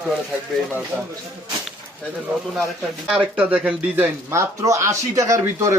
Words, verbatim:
করে থাকবে এই মালটা। এই যে নতুন আরেকটা আরেকটা দেখেন ডিজাইন, মাত্র আশি টাকার ভিতরে